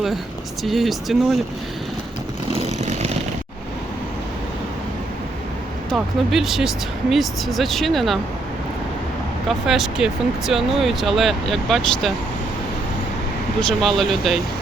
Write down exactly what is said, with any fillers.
з цією стіною. Так, ну більшість місць зачинена. Кафешки функціонують, але, як бачите, дуже мало людей.